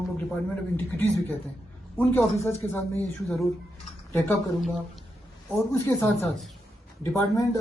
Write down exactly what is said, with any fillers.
लोग department of antiquities भी कहते हैं, उनके ऑफिसर्स के साथ मैं ये इशू जरूर टेकअप करूंगा। और उसके साथ साथ डिपार्टमेंट